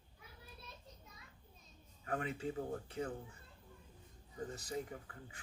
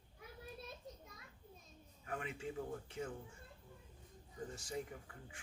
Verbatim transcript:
How many people were killed for the sake of control?